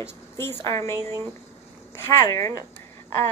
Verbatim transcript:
These are amazing pattern.